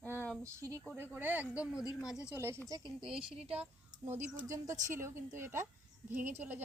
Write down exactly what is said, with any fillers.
সিঁড়ি করে করে একদম নদীর মাঝে চলে এসেছে, কিন্তু এই সিঁড়িটা নদী পর্যন্ত ছিল, কিন্তু এটা ভেঙে চলে